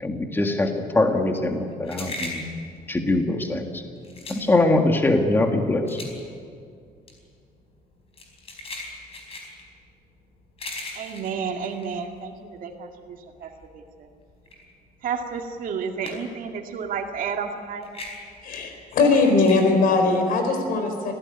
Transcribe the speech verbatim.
And we just have to partner with them and allow them to do those things. That's all I want to share. Y'all be blessed. Amen. Amen. Thank you for that contribution, Pastor Victor. Pastor Sue, is there anything that you would like to add on tonight? Good evening, everybody. I just want to say